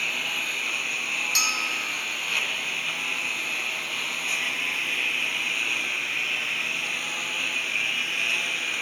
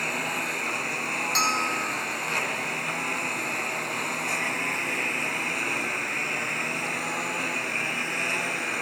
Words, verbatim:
(no speech)